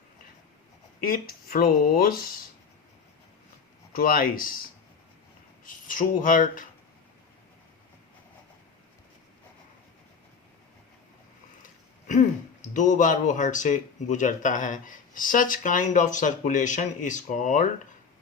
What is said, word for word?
It flows twice through her दो बार वो heart से गुजरता है. Such kind of circulation is called